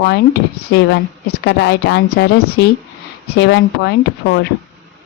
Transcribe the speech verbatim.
Point seven. इसका right answer है C seven point four.